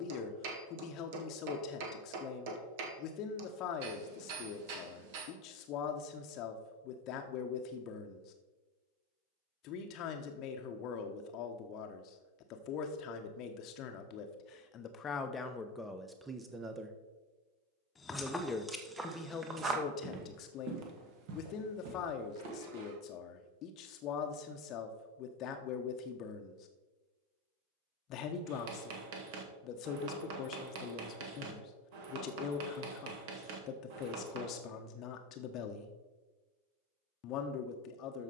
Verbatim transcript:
leader, who beheld me so attent, exclaimed, "Within the fires the spirits are, each swathes himself with that wherewith he burns." Three times it made her whirl with all the waters. At the fourth time it made the stern uplift, and the prow downward go, as pleased another. And the leader, who beheld me so attent, exclaimed, "Within the fires the spirits are, each swathes himself with that wherewith he burns." The heavy drops that so disproportions the limbs perfumes, which it ill concocts, that the face corresponds not to the belly. Wonder with the others